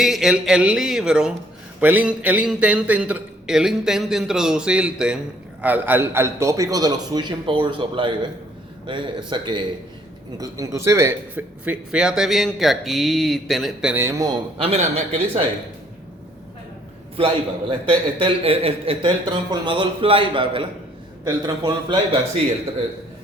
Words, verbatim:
El, el libro, pues él, él, intenta, él intenta introducirte al, al, al tópico de los switching power supply, ¿ves? Eh, o sea que, inclusive, fíjate bien que aquí ten, tenemos... Ah, mira, ¿qué dice ahí? Flyback, ¿verdad? Este, este, el, este es el transformador flyback, ¿verdad? Este es el transformador flyback, sí, el,